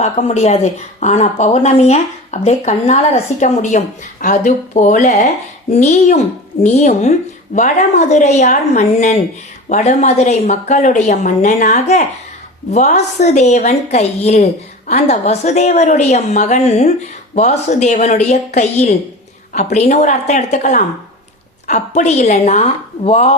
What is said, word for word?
பார்க்க முடியாது, ஆனால் பௌர்ணமியை அப்படியே கண்ணால் ரசிக்க முடியும். அது போல நீயும் நீயும் வடமதுரையார் மன்னன், வடமதுரை மக்களுடைய மன்னனாக வாசுதேவன் கையில், அந்த வசுதேவருடைய மகன் வாசுதேவனுடைய கையில் அப்படின்னு ஒரு அர்த்தம் எடுத்துக்கலாம். அப்படி இல்லைன்னா வா